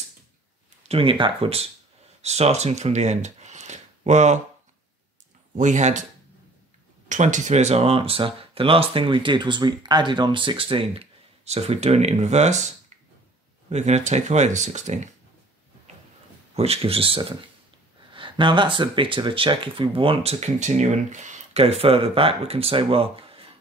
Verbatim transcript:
doing it backwards, starting from the end. Well, we had twenty-three as our answer. The last thing we did was we added on sixteen. So if we're doing it in reverse, we're going to take away the sixteen, which gives us seven. Now that's a bit of a check. If we want to continue and go further back, we can say, well,